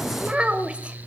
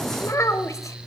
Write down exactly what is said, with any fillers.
Mouse.